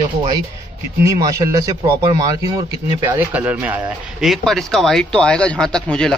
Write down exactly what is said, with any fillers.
देखो भाई कितनी माशाल्लाह से प्रॉपर मार्किंग और कितने प्यारे कलर में आया है। एक बार इसका वाइट तो आएगा जहाँ तक मुझे लगता